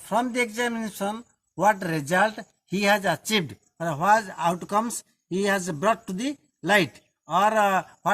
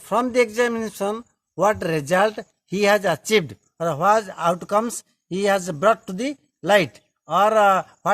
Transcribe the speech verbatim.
from the examination what result he has achieved or what outcomes he has brought to the light, or uh, what